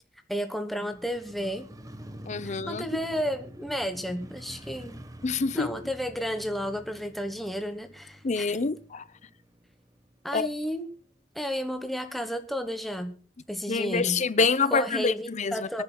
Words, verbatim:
Aí ia comprar uma T V. Uma Uhum. T V média. Acho que. Não, uma T V grande logo, aproveitar o dinheiro, né? Sim. É, Aí é, eu ia mobiliar a casa toda já, com esse ia dinheiro. investir bem no Correr apartamento mesmo, né? vinte e quatro